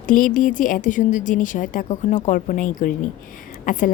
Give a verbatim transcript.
Clay দিয়ে যে এত সুন্দর জিনিস হয় তা কখনো কল্পনাই করিনি। আসলে